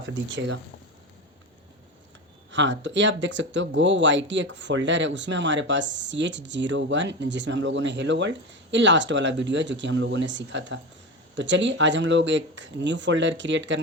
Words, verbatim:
दिखेगा। हाँ, तो ये आप देख सकते हो गो वाई टी एक फ़ोल्डर है, उसमें हमारे पास सी एच ज़ीरो वन जिसमें हम लोगों ने हेलो वर्ल्ड, ये लास्ट वाला वीडियो है जो कि हम लोगों ने सीखा था। तो चलिए आज हम लोग एक न्यू फ़ोल्डर क्रिएट करने